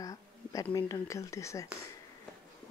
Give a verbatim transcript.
Badminton খেলতেছে।